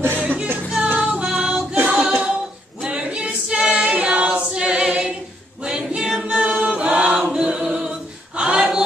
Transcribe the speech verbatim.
Where you go, I'll go. Where you stay, I'll stay. When you move, I'll move. I